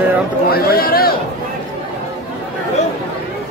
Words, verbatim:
हम पटवारी भाई